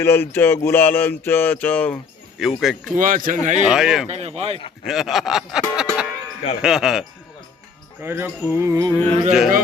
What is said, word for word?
ચ ગુલાલમ ચ ચ એવું કઈક છે હા એમ ભાઈ ચાલો